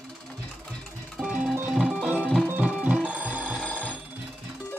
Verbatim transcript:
(no speech)